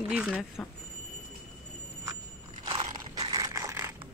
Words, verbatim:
dix-neuf.